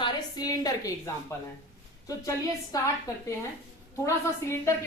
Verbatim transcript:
सारे सिलेंडर के एग्जाम्पल हैं। तो चलिए स्टार्ट करते हैं। थोड़ा सा सिलेंडर के